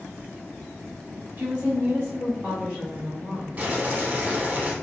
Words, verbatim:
She was in municipal barbershop in Oman.